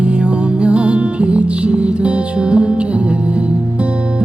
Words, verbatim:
오면 빛이 돼줄게